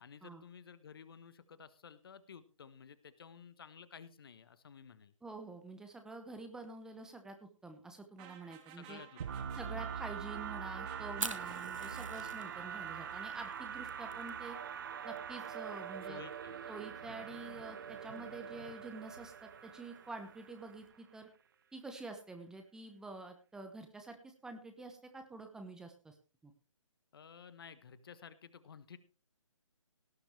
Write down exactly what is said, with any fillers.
आणि जर हां. तुम्ही जर घरी बनवू शकत असाल तर अतिउत्तम. म्हणजे त्याच्याहून चांगलं काहीच नाहीये असं मी म्हणेल. हो, हो. म्हणजे सगळं घरी बनवलेलं सगळ्यात उत्तम असं तुम्हाला म्हणायचं म्हणजे सगळ्यात उत्तम. सगळ्यात हायजीन म्हणा, चव म्हणा म्हणजे सगळंच मेंटेन झालं जातं आणि आर्थिकदृष्ट्या पण ते नक्कीच अ, म्हणजे सोयीचं आहे. सोयीचं आहे आणि अ, त्याच्यामध्ये जे जिन्नस असतात त्याची क्वांटिटी बघितली तर ती कशी असते? म्हणजे ती ब त घरच्यासारखीच क्वांटिटी असते का थोडं कमी जास्त असतं मग? अ, नाही घरच्यासारखी तर क्वांटिटी